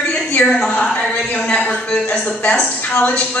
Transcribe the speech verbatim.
thirtieth year in the Hot Guy Radio Network booth as the best college football